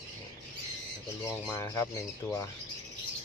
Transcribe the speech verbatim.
แล้วก็ล้วงมานะครับหนึ่งตัว